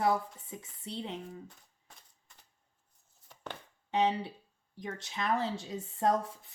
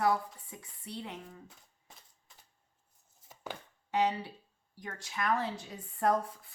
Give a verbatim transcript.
self-succeeding. And your challenge is self